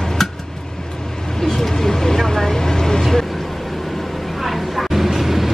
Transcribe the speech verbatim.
必须今天要来。